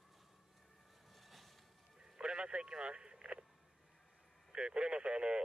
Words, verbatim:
これまさ行きます。 OK、これまさあの